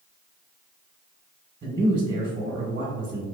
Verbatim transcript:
The news, therefore, of what was in